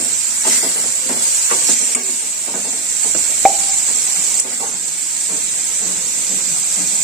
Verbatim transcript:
(no speech)